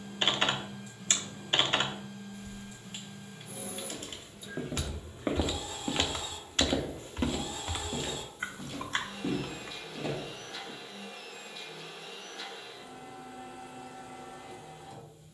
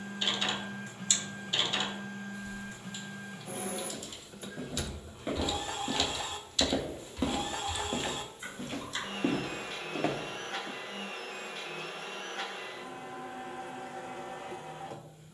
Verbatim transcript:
(no speech)